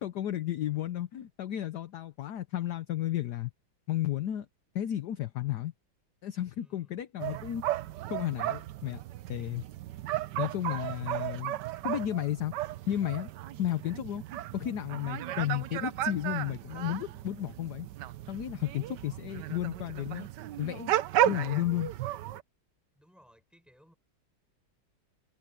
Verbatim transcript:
Tao không có được như ý muốn đâu. Tao nghĩ là do tao quá là tham lam trong cái việc là mong muốn ờ, cái gì cũng phải hoàn hảo ấy. Xong cuối cùng cái deck nào nó cũng không hoàn hảo mẹ. Thì nói chung là không biết như mày thì sao. Như mày á, mày học kiến trúc đúng không? Có khi nào mày cần cái bút chì luôn mày cũng muốn bút, bút bỏ không vậy? Tao nghĩ là học kiến trúc thì sẽ luôn qua đến vẽ cái này luôn luôn. Đúng rồi, cái kiểu